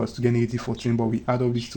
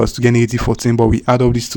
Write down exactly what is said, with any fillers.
was to get negative fourteen, but we add all these two